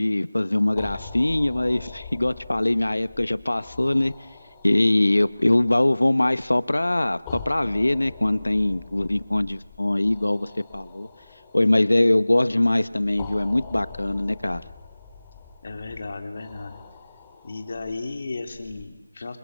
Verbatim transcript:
de fazer uma gracinha, mas igual eu te falei, minha época já passou, né? E eu, eu, eu vou mais só pra, só pra ver, né? Quando tem os encontros de som aí, igual você falou. Oi, mas é, eu gosto demais também, viu? É muito bacana, né, cara? É verdade, é verdade. E daí, assim, final